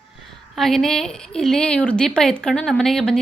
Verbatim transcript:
ಹಾಗೆಯೇ ಇಲ್ಲಿ ಇವರು ದೀಪ ಎತ್ಕೊಂಡು ನಮ್ಮ ಮನೆಗೆ ಬಂದಿದ್ದಾರೆ.